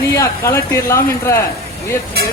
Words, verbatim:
தனியா கலட்டிடலாம் என்ற முயற்சி